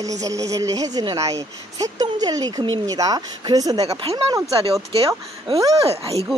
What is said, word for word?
젤리 젤리 젤리 해주는 아이, 색동 젤리 금입니다. 그래서 내가 팔만 원짜리 어떻게 해요? 으, 아이고